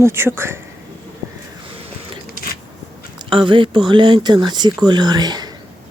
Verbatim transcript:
А ви погляньте на ці кольори.